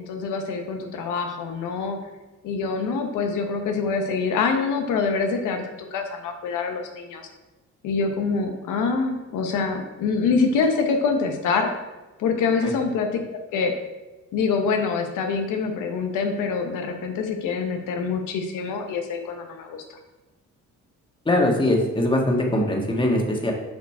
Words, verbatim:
entonces vas a seguir con tu trabajo, ¿no? Y yo, no, pues yo creo que sí voy a seguir. Ay, no, no, pero deberías de quedarte en tu casa, ¿no? A cuidar a los niños. Y yo como, ah, o sea, ni siquiera sé qué contestar, porque a veces son pláticas que digo, bueno, está bien que me pregunten, pero de repente se quieren meter muchísimo y es ahí cuando no me gusta. Claro, sí, es, es bastante comprensible en especial.